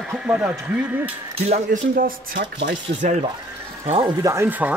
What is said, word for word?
Guck mal da drüben, wie lang ist denn das? Zack, weißt du selber. Ja, und wieder einfahren.